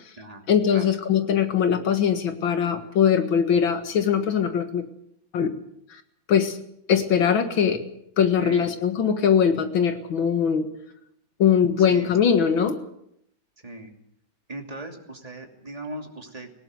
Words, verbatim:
Entonces, como tener como la paciencia para poder volver a si es una persona con la que me hablo, pues esperar a que, pues, la Sí, relación como que vuelva a tener como un un buen sí, sí, camino, ¿no? sí. Entonces, usted, digamos, usted